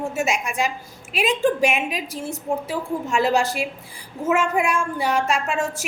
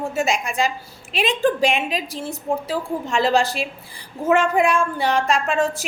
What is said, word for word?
মধ্যে দেখা যায়। এর একটু ব্র্যান্ডেড জিনিস পরতেও খুব ভালোবাসে, ঘোরাফেরা, তারপর হচ্ছে